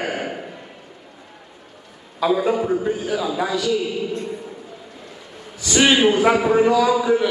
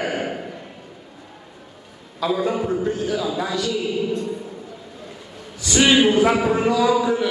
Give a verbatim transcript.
Alors donc le pays est en danger. Si nous apprenons que les